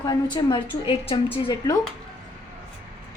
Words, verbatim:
નાખવાનું છે મરચું એક ચમચી જેટલું,